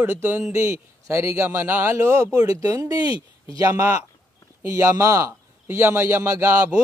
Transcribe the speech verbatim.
పుడుతుంది సరిగమనాలో పుడుతుంది యమ యమ యమ యమగా